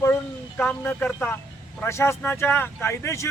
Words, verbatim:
पळून काम न करता प्रशासनाच्या कायदेशीर